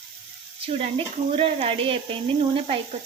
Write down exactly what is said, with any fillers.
చూడండి కూర రెడీ అయిపోయింది. నూనె పైకి